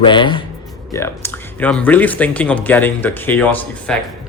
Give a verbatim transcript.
rare. Yeah, you know, I'm really thinking of getting the chaos effect